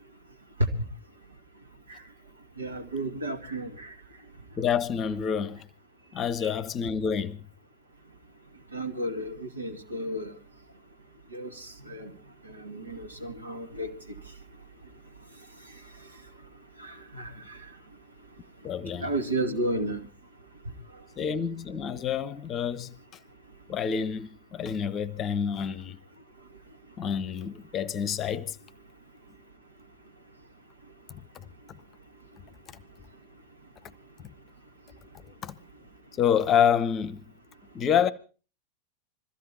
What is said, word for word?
Yeah, bro, good afternoon. Good afternoon, bro. How's your afternoon going? Thank God uh, everything is going well. Just, um, um, you know, somehow hectic. How Problem. is yours going now? Same, same as well. Just whiling, whiling away time on on betting site. So, um, do you have